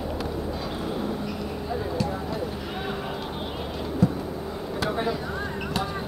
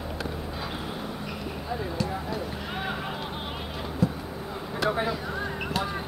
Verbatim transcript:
繼續繼續。